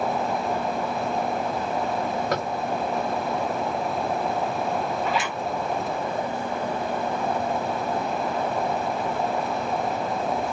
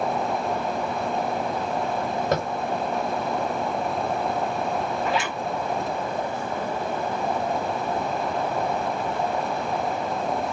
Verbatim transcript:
(no speech)